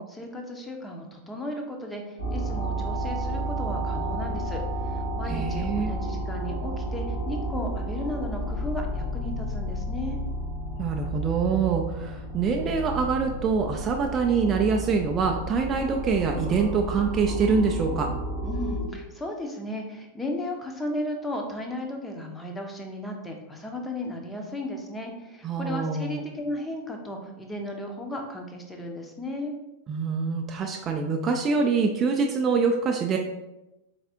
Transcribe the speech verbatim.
生活習慣を整えることでリズムを調整することは可能なんです。へ毎日え、同じ時間に起きて日光を浴びるなどの工夫が役に立つんですね。なるほど。年齢が上がると朝方になりやすいのは体内時計や遺伝と関係してるんでしょうか？うん、そうですね。年齢を重ねると体内時計が前倒しになって朝方になりやすいんですね。はこれは生理的あ。な変化と遺伝の両方が関係してるんですね。うーん、確かに昔より休日の夜更かしで